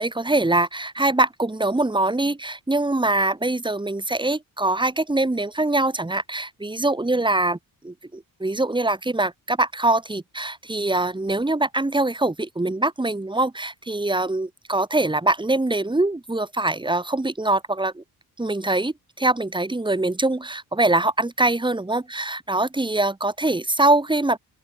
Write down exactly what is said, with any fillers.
Đấy, có thể là hai bạn cùng nấu một món đi, nhưng mà bây giờ mình sẽ có hai cách nêm nếm khác nhau chẳng hạn. Ví dụ như là ừm, ví dụ như là khi mà các bạn kho thịt thì, ờ, nếu như bạn ăn theo cái khẩu vị của miền Bắc mình, đúng không? Thì, ờm, có thể là bạn nêm nếm vừa phải, ờ, không bị ngọt hoặc là mình thấy theo mình thấy thì người miền Trung có vẻ là họ ăn cay hơn, đúng không? Đó, thì, ờ, có thể sau khi mà